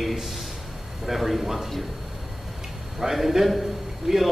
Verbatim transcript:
whatever you want here, right? And then we